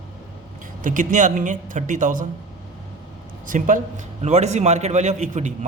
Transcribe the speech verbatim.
तो कितनी अर्निंग है, thirty thousand, simple. And what is the market value of equity,